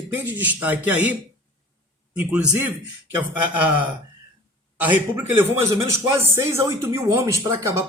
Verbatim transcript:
Depende de destaque aí, inclusive, que a, a, a República levou mais ou menos quase seis a oito mil homens para acabar